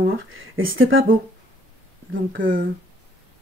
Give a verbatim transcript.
et c'était pas beau. Donc, euh,